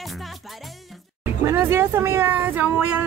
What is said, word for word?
Buenos días, amigas. Yo me voy al